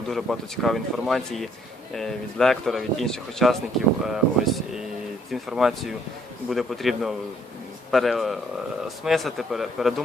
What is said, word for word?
Дуже багато цікавої інформації від лектора, від інших учасників. Ось, і цю інформацію буде потрібно переосмислити, передумати.